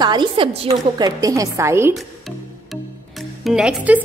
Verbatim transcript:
सारी सब्जियों को करते हैं साइड। नेक्स्ट